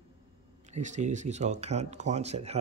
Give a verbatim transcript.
I see this is all Quonset